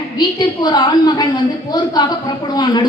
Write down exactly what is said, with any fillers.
வீட்டிற்கு ஒரு ஆண்மகன் வந்து போருக்காக புறப்படுவான். நடு